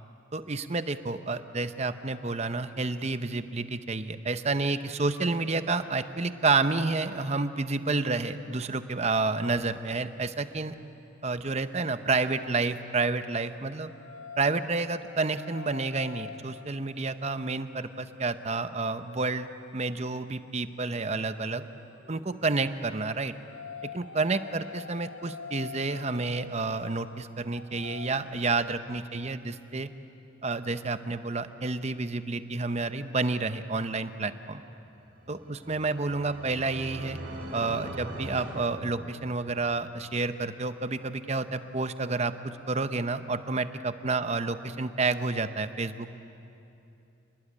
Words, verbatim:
तो इसमें देखो अ, जैसे आपने बोला ना हेल्दी विजिबिलिटी चाहिए। ऐसा नहीं है कि सोशल मीडिया का एक्चुअली काम ही है हम विजिबल रहे दूसरों के अ, नज़र में है। ऐसा कि अ, जो रहता है ना प्राइवेट लाइफ प्राइवेट लाइफ मतलब प्राइवेट रहेगा तो कनेक्शन बनेगा ही नहीं। सोशल मीडिया का मेन पर्पस क्या था अ, वर्ल्ड में जो भी पीपल है अलग-अलग उनको कनेक्ट करना राइट? लेकिन कनेक्ट करते समय कुछ चीज़ें हमें अ, नोटिस करनी चाहिए या याद रखनी चाहिए जिससे अ, जैसे आपने बोला हेल्दी विजिबिलिटी हमारी बनी रहे ऑनलाइन प्लेटफॉर्म पे। तो उसमें मैं बोलूँगा पहला यही है अ, जब भी आप अ, लोकेशन वगैरह शेयर करते हो कभी-कभी क्या होता है पोस्ट अगर आप कुछ करोगे ना ऑटोमैटिक अपना अ, लोकेशन टैग हो जाता है फेसबुक